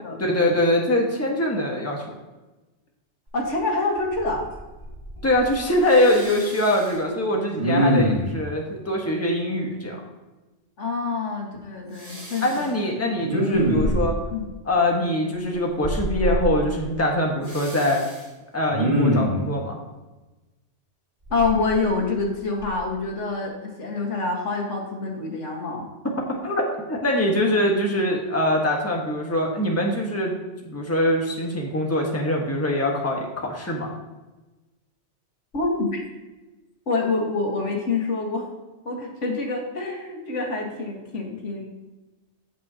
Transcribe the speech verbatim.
对对对对，这签证的要求。哦，签证还要说这个？对啊，就是现在又又需要这个，所以我这几天还得就嗯是多学学英语这样。哦，对对，确哎，那实。你那你就是比如嗯说，呃，你就是这个博士毕业后，就是你打算比如说在呃英国找工嗯。作吗？啊，我有这个计划，我觉得先留下来薅一薅资本主义的羊毛。那你就是就是呃打算比如说你们就是比如说申请工作签证，比如说也要考考试吗？哦，我我我我没听说过，我感觉这个这个还挺挺挺